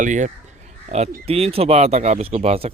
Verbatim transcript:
है तीन सौ बार तक आप इसको भर सकते